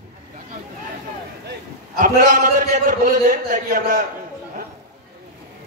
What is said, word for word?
আপনারা আমাদেরকে একবার বলে দেন তাই কি আমরা